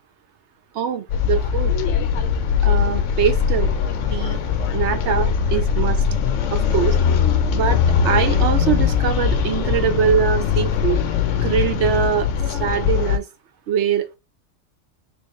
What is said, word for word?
Oh, the food. Uh, pastel di nata is must, of course. But I also discovered incredible uh, seafood, grilled uh, sardines were